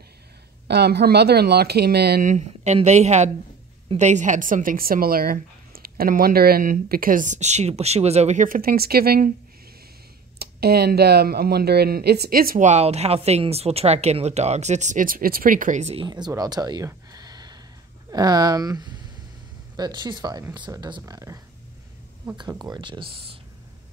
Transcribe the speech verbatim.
Um, her mother-in-law came in and they had they had something similar. And I'm wondering, because she she was over here for Thanksgiving, and um, I'm wondering, it's it's wild how things will track in with dogs. It's it's it's pretty crazy, is what I'll tell you. Um, but she's fine, so it doesn't matter. Look how gorgeous.